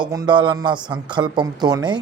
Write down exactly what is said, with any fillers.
బాగుండాలన్న సంకల్పంతోనే